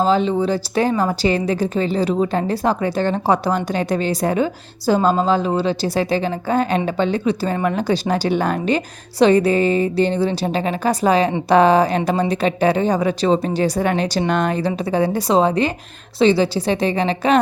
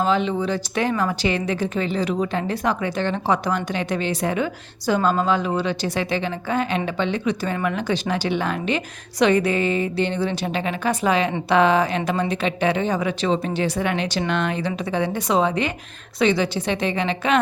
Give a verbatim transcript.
వాళ్ళు ఊరు వస్తే మా చేను దగ్గరికి వెళ్ళే రూట్ అండి. సో అక్కడైతే కనుక కొత్త వంతెన అయితే వేశారు. సో మా అమ్మ వాళ్ళ ఊరు వచ్చేసి అయితే కనుక ఎండపల్లి కృత్తివేణి మండలం కృష్ణా జిల్లా అండి. సో ఇది దేని గురించి అంటే కనుక అసలు ఎంత ఎంతమంది కట్టారు, ఎవరు వచ్చి ఓపెన్ చేశారు అనే చిన్న ఇది ఉంటుంది కదండి. సో అది సో ఇది వచ్చేసి అయితే కనుక